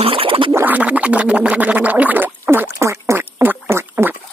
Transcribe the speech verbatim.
(no speech)